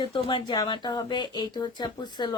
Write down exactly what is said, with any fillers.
তোমার জামাটা হবে এইটা হচ্ছে আপু